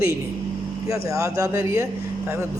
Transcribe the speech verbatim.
দিইনি, ঠিক আছে। আর যাদের ইয়ে তাদের